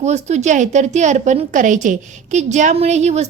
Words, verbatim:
वस्तू जी आहे तर ती अर्पण करायची, की ज्यामुळे ही वस्तू